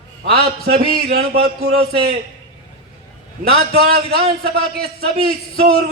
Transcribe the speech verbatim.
आप सभी रणबंकुरों से नाथद्वारा विधानसभा के सभी सूर